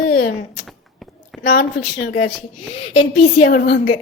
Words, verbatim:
நான் ஃபிக்ஷனல் காட்சி என்பிசியாக வருவாங்க.